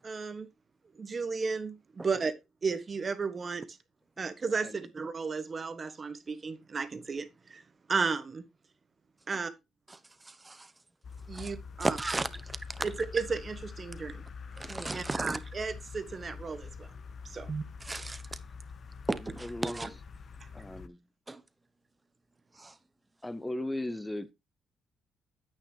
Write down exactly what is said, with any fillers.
um, Julian, but if you ever want, because uh, I sit in the role as well, that's why I'm speaking and I can see it. Um, uh, you, uh, it's a, it's an interesting journey, and uh, Ed sits in that role as well. So, um, I'm always uh,